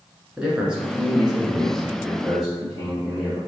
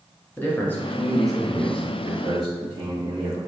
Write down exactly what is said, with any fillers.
The difference between these images is those contained in the